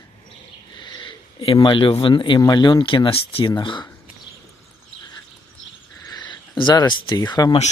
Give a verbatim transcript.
і, малюв... і малюнки на стінах. Зараз тиха машина.